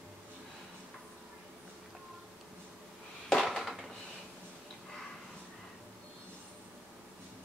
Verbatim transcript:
(no speech)